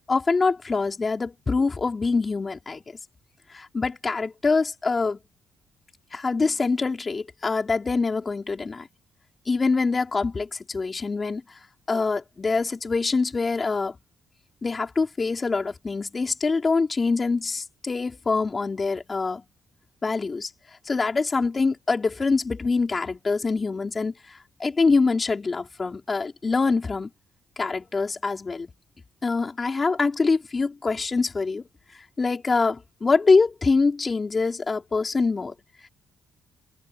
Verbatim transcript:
Often not flaws, they are the proof of being human, I guess. But characters uh, have this central trait uh, that they're never going to deny, even when they're complex situation, when uh, there are situations where uh, they have to face a lot of things, they still don't change and stay firm on their uh, values. So that is something, a difference between characters and humans, and I think humans should love from uh, learn from characters as well. uh, I have actually few questions for you. Like, uh, what do you think changes a person more?